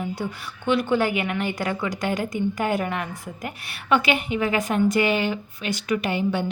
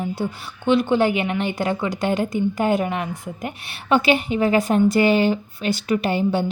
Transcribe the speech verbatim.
ಅಂತೂ ಕೂಲ್ ಕೂಲಾಗಿ ಏನೋ ಈ ಥರ ಕೊಡ್ತಾಯಿರೋ ತಿಂತಾ ಇರೋಣ ಅನಿಸುತ್ತೆ. ಓಕೆ, ಇವಾಗ ಸಂಜೆ ಎಷ್ಟು ಟೈಮ್ ಬಂದು